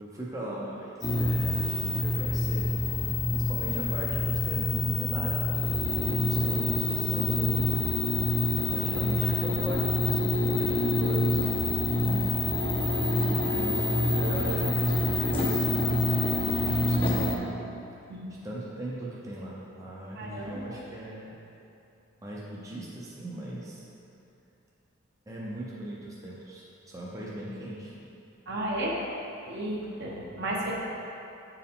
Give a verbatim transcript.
Eu fui para lá, né, eu conhecer principalmente a parte dos termos milenares, né? Os termos que são praticamente arqueológicos, de tanto templo que tem lá. A religião acho que é mais budista, sim, mas é muito bonito os templos. Só é um país bem quente. Ah, é? Eita, mas